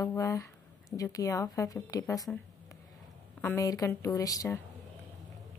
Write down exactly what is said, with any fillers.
हुआ है जो कि ऑफ है फिफ्टी परसेंट। अमेरिकन टूरिस्ट है।